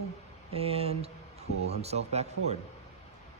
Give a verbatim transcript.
and pull himself back forward.